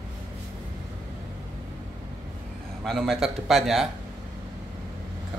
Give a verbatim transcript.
Manometer depan ya.